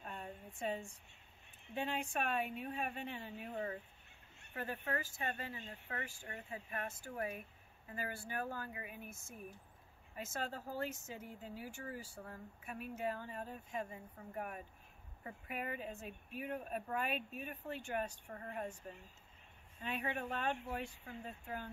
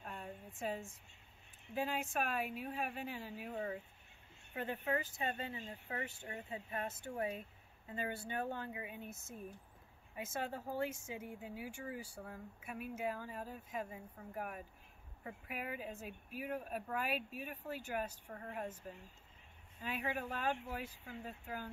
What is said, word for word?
Uh, it says, "Then I saw a new heaven and a new earth, for the first heaven and the first earth had passed away, and there was no longer any sea. I saw the holy city, the new Jerusalem, coming down out of heaven from God, prepared as a, beautiful, a bride beautifully dressed for her husband. And I heard a loud voice from the throne